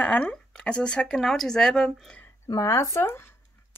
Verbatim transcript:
an. Also es hat genau dieselbe Maße.